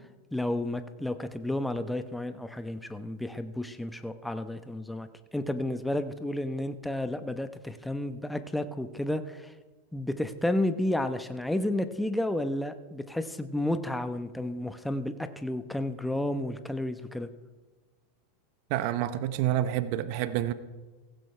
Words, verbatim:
لو مك... لو كاتب لهم على دايت معين او حاجه يمشوا، ما بيحبوش يمشوا على دايت او نظام اكل. انت بالنسبه لك بتقول ان انت لا بدات تهتم باكلك وكده، بتهتم بيه علشان عايز النتيجه، ولا بتحس بمتعه وانت مهتم بالاكل وكام جرام والكالوريز وكده؟ لا، ما اعتقدش ان انا بحب بحب ان